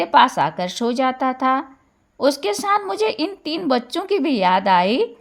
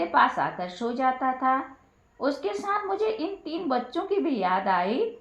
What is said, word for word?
के पास आकर सो जाता था। उसके साथ मुझे इन तीन बच्चों की भी याद आई